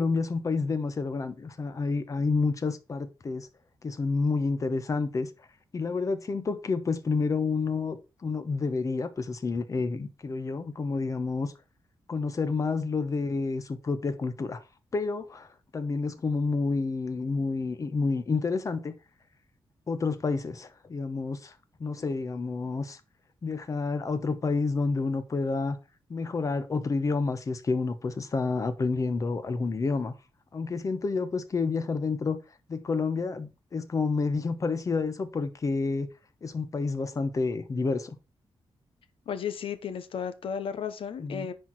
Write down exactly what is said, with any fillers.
Colombia es un país demasiado grande, o sea, hay, hay muchas partes que son muy interesantes y la verdad siento que pues primero uno, uno debería, pues así eh, creo yo, como digamos, conocer más lo de su propia cultura, pero también es como muy, muy, muy interesante otros países, digamos, no sé, digamos, viajar a otro país donde uno pueda mejorar otro idioma si es que uno pues está aprendiendo algún idioma. Aunque siento yo pues que viajar dentro de Colombia es como medio parecido a eso porque es un país bastante diverso. Oye, sí, tienes toda, toda la razón. Ujú, Eh,